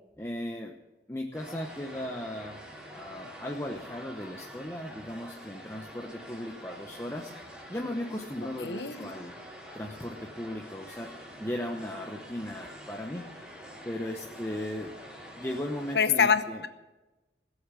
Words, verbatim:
Eh, mi casa queda ah, algo alejado de la escuela, digamos que en transporte público a dos horas. Ya me había acostumbrado Ok. mucho al transporte público a usar, y era una rutina para mí, pero este llegó el Pero momento en el estabas que